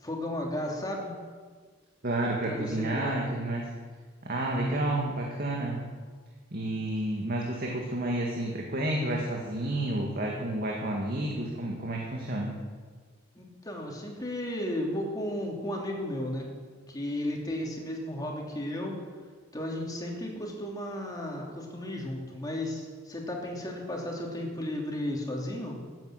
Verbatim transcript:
Fogão a gás, sabe? Claro, para cozinhar e tudo mais. Ah, legal, bacana. E mas você costuma ir assim frequente, vai sozinho, vai com vai com amigos, como, como é que funciona? Então, eu sempre vou com, com um amigo meu, né? Que ele tem esse mesmo hobby que eu. Então a gente sempre costuma, costuma ir junto. Mas você tá pensando em passar seu tempo livre sozinho?